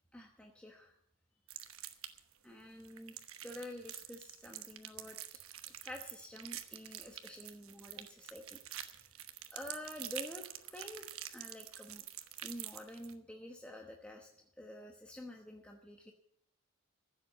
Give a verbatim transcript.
Ah, thank you. And today we'll discuss something about caste system, in, especially in modern society. Uh, do you think, uh, like um, in modern days, uh, the caste uh, system has been completely